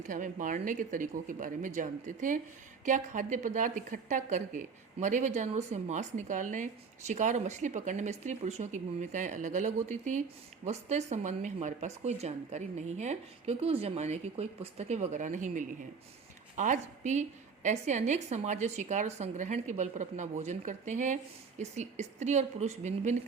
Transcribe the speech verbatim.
हमें मारने के तरीकों के बारे में जानते थे। क्या खाद्य पदार्थ इकट्ठा करके मरे हुए जानवरों से मांस निकालने, शिकार और मछली पकड़ने में स्त्री पुरुषों की भूमिकाएं अलग अलग होती थी। वस्तु इस संबंध में हमारे पास कोई जानकारी नहीं है, क्योंकि उस जमाने की कोई पुस्तकें वगैरह नहीं मिली हैं। आज भी ऐसे अनेक समाज जो शिकार और संग्रहण के बल पर अपना भोजन करते हैं। इस स्त्री और पुरुष भिन्न भिन्न